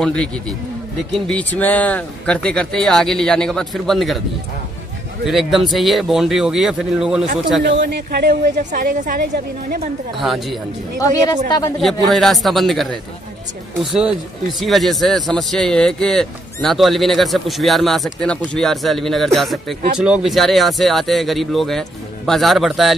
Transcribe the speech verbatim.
Boundary की थी, लेकिन बीच में करते करते ये आगे ले जाने के बाद फिर बंद कर दिए, फिर एकदम से ये बाउंड्री हो गई है। फिर इन लोगों ने सोचा, तुम लोगों ने खड़े हुए जब सारे के सारे जब इन्होंने बंद कर, हाँ जी हाँ जी, तो ये रास्ता बंद, ये पूरा रास्ता बंद कर रहे थे। उस इसी वजह से समस्या ये है कि ना तो अलवी नगर से पुष्पविहार में आ सकते, ना पुष्पविहार से अलवी नगर जा सकते। कुछ लोग बेचारे यहाँ से आते हैं, गरीब लोग हैं, बाजार बढ़ता है